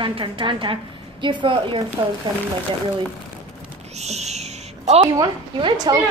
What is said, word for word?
Dun, dun, dun, dun. Your phone, your phone's coming like that really. Oh, you want you want to tell?